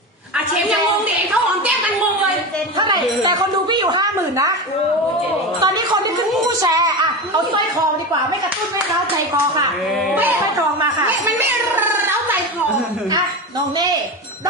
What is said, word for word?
อาเชฟยังงงเด็กเขาหอมแก้มกันงงเลยเท่าไหร่แต่คนดูพี่อยู่ห้าหมื่นนะตอนนี้คนที่ขึ้นผู้แชร์อ่ะเอาสร้อยคอดีกว่าไม่กระตุ้นไม่เล้าใจคอค่ะไม่ไปทองมาค่ะมันไม่เล้าใจคออ่ะน้องเน่